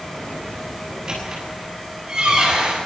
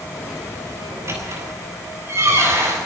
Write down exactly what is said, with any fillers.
(no speech)